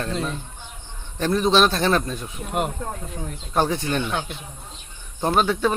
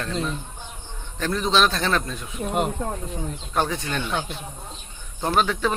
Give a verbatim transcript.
এমনি দোকানে থাকেন আপনি সবসময়? কালকে ছিলেন না? তো আমরা দেখতে